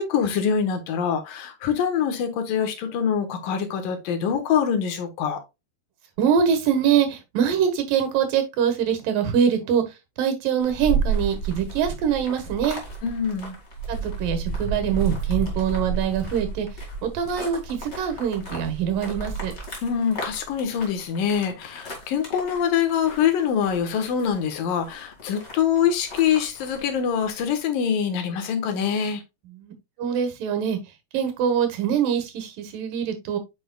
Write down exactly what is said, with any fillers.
ックをするようになったら、普段の生活や人との関わり方ってどう変わるんでしょうか？そうですね。毎日健康チェックをする人が増えると、体調の変化に気づきやすくなりますね。うん。家族や職場でも健康の話題が増えて、お互いを気遣う雰囲気が広がります。うん、確かにそうですね。健康の話題が増えるのは良さそうなんですが、ずっと意識し続けるのはストレスになりませんかね？うん、そうですよね。健康を常に意識しすぎると